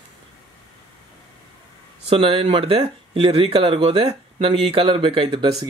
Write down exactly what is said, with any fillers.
So ನಾನೇನು ಮಾಡಿದೆ, ಇಲ್ಲಿ ರೀಕಲರ್ಗೆ ಹೋದೆ, ನನಗೆ ಈ ಕಲರ್ ಬೇಕಾಯಿತು ಡ್ರೆಸ್ಗೆ.